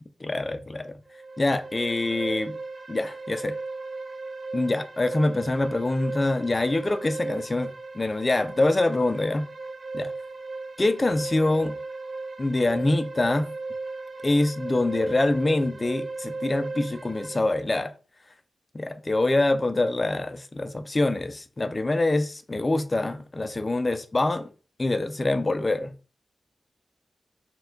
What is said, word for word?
Claro, claro. Ya, eh, ya, ya sé. Ya, déjame pensar en la pregunta. Ya, yo creo que esta canción, bueno, ya, te voy a hacer la pregunta, ¿ya? Ya. ¿Qué canción de Anita es donde realmente se tira al piso y comienza a bailar? Ya, te voy a apuntar las, las opciones. La primera es Me gusta, la segunda es Van y la tercera Envolver.